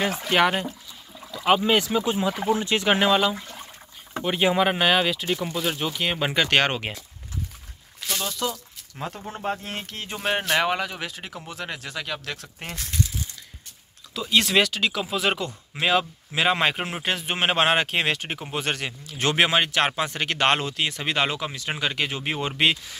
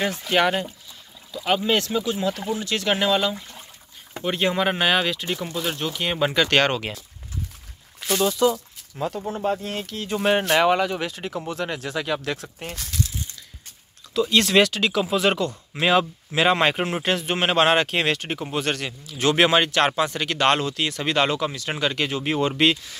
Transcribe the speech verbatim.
तैयार है। तो अब मैं इसमें कुछ महत्वपूर्ण चीज़ करने वाला हूँ और ये हमारा नया वेस्ट डिकम्पोजर जो कि है बनकर तैयार हो गया है। तो दोस्तों महत्वपूर्ण बात यह है कि जो मेरा नया वाला जो वेस्ट डिकम्पोजर है, जैसा कि आप देख सकते हैं, तो इस वेस्ट डिकम्पोजर को मैं अब मेरा माइक्रो न्यूट्रिएंट्स जो मैंने बना रखे हैं वेस्ट डिकम्पोजर से, जो भी हमारी चार पांच तरह की दाल होती है, सभी दालों का मिश्रण करके जो भी और भी